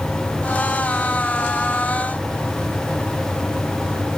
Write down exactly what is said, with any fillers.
(no speech)